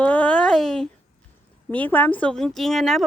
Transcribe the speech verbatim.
เอ้ยมีความสุขจริงๆนะ